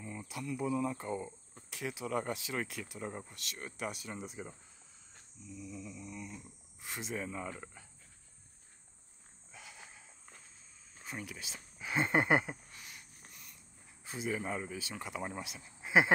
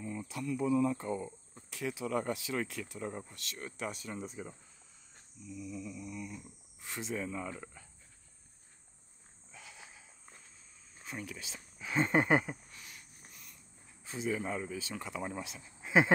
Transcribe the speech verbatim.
田んぼの中を軽トラが、白い軽トラがこうシューって走るんですけど、もう風情のある雰囲気でした。風情のあるで一瞬固まりましたね。